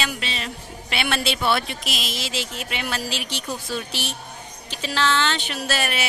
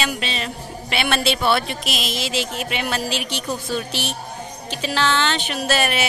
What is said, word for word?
हम प्रेम मंदिर पहुंच चुके हैं। ये देखिए प्रेम मंदिर की खूबसूरती कितना सुंदर है।